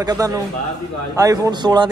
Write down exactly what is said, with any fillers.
ਤੁਹਾਨੂੰ ਆਈਫੋਨ ਸੋਲਾਂ